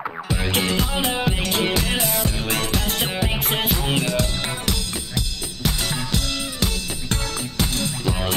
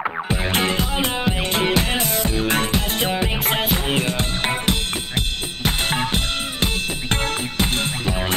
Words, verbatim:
(no speech)